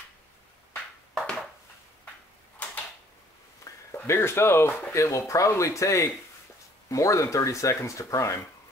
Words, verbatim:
Bigger stove, it will probably take more than thirty seconds to prime.